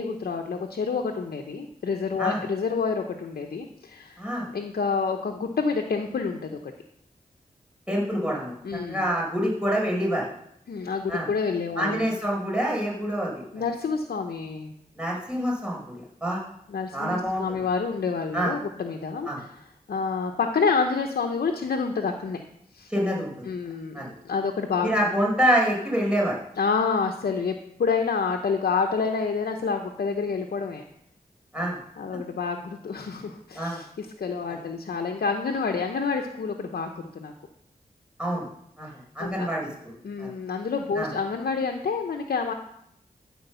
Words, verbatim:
గుర్తురావట్లేదు. ఒక చెరువు ఒకటి ఉండేది, రిజర్వాయర్ రిజర్వాయర్ ఒకటి ఉండేది, ఇంకా ఒక గుట్ట మీద టెంపుల్ ఉంటుంది ఒకటి. టెంపుల్ కూడా గుడికి కూడా వెళ్ళేవారు. ఆ గుడికి కూడా వెళ్ళేవారు. ఆంజనేయ స్వామి కూడా ఏ గుడో అది, నరసింహస్వామి నరసింహస్వామి గుడి. నరసింహస్వామి వారు ఉండేవాళ్ళు గుట్ట మీద. పక్కనే ఆంజనేయ స్వామి కూడా చిన్నది ఉంటుంది అక్కడనే, చిన్నది అదొకటి బాగా గుంట ఎక్కి వెళ్ళేవారు. అసలు ఎప్పుడైనా ఆటలు ఆటలైనా ఏదైనా అసలు ఆ గుట్ట దగ్గరికి వెళ్ళిపోవడమే. అదొకటి బాగా గుర్తు. ఇసుకలో ఆటలు చాలా. ఇంకా అంగన్వాడి అంగన్వాడి స్కూల్ ఒకటి బాగా గుర్తు నాకు. అవును, అంగన్వాడి స్కూల్. అందులో పోస్ట్ అంగన్వాడి అంటే మనకి